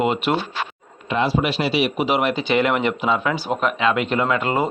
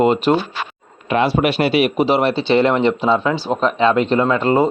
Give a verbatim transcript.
పోవచ్చు. ట్రాన్స్పోర్టేషన్ అయితే ఎక్కువ దూరం అయితే చేయలేమని చెప్తున్నారు ఫ్రెండ్స్. ఒక యాభై కిలోమీటర్లు